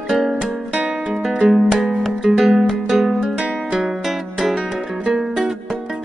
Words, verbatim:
(no speech)